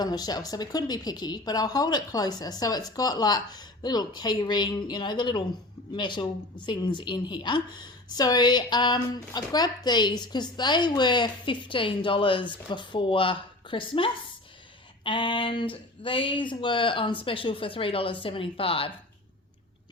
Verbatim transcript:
on the shelf, so we couldn't be picky, but I'll hold it closer. So it's got like little key ring, you know, the little metal things in here. So um, I grabbed these because they were fifteen dollars before Christmas, and these were on special for three dollars seventy-five.